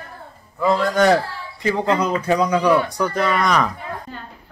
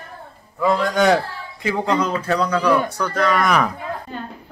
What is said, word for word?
그러면은 피부과 하고 대만 가서 써자.